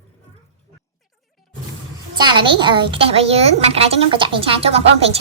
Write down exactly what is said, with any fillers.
ចាឥឡូវនេះតែបើយើងបានក្រៅចឹងខ្ញុំក៏ចាក់ប្រេងឆាចូលបងប្អូនប្រេង